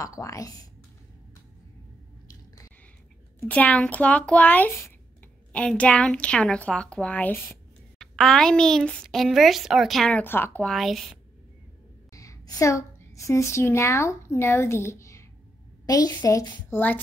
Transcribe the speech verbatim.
clockwise. Down clockwise and down counterclockwise. I means inverse or counterclockwise. So, since you now know the basics, let's